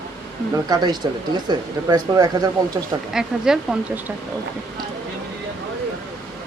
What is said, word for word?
মানে কাটা স্টাইলে, ঠিক আছে? এটা প্রাইস পড়বে এক হাজার পঞ্চাশ টাকা। এক হাজার পঞ্চাশ টাকা, ওকে।